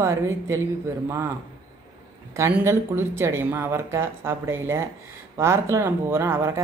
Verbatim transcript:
பார்வை தெளிவு பெறுமா, கண்கள் குளிர்ச்சி அடையுமா. அவரைக்காய் சாப்பிடையில் வாரத்தில் நம்ம ஒரு அவரைக்காய்